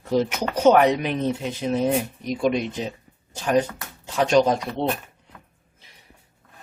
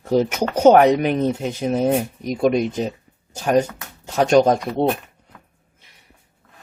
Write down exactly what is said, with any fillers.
그 초코 알맹이 대신에 이거를 이제 잘 다져가지고